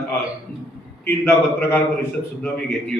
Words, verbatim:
तीनदा पत्रकार परिषद सुद्धा मी घेतली.